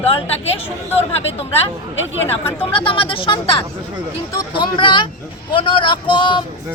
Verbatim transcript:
দলটাকে সুন্দরভাবে তোমরা এগিয়ে নাও, কারণ তোমরা তো আমাদের সন্তান, কিন্তু তোমরা কোনো রকম